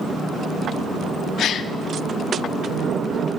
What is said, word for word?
(no speech)